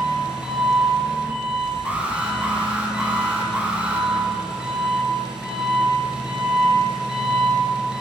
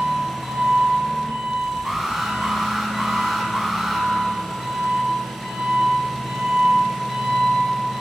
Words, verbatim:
(no speech)